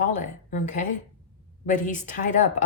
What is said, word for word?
call it, okay? But he's tied up